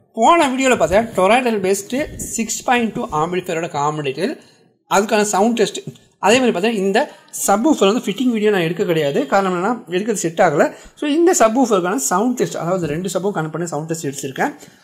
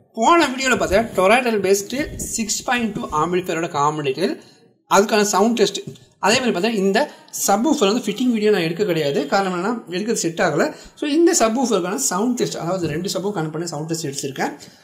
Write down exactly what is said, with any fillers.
போன வீடியோவில் பார்த்தா toroidal based six point two ஆம்பிளிஃபையரோட common detail, அதுக்கான சவுண்ட் டெஸ்ட். அதே மாதிரி பார்த்தா இந்த சப் ஊஃபர் வந்து ஃபிட்டிங் வீடியோ நான் எடுக்க கிடையாது, காரணம் என்னன்னா எடுக்கிறது செட் ஆகலை. ஸோ இந்த சப் ஊஃபருக்கான சவுண்ட் டெஸ்ட், அதாவது ரெண்டு சப்பும் கனெக்ட் பண்ணி சவுண்ட் டெஸ்ட் எடுத்திருக்கேன்.